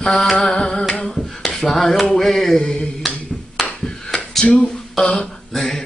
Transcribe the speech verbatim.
I'll fly away to a land